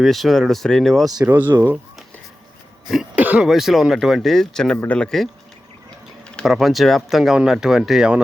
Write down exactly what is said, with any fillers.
విశ్వనరుడు శ్రీనివాస్ ఈరోజు వయసులో ఉన్నటువంటి చిన్న బిడ్డలకి ప్రపంచవ్యాప్తంగా ఉన్నటువంటి యవన